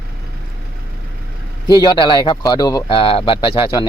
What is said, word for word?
พี่ยศอะไรครับขอดูบัตรประชาชน